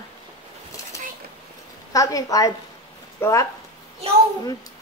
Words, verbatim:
sáu trên phải rồi ấp.